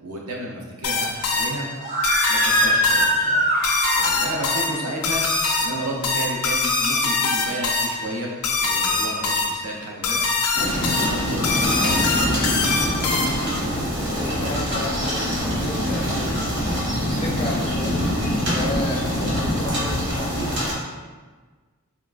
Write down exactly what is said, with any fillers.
وقدام لما افتكرها عليها ما بفكرش يعني انا بفتكره ساعتها ان انا رد فعلي كان ممكن يكون مبالغ فيه شويه والموضوع ما كانش مستاهل حاجه ده.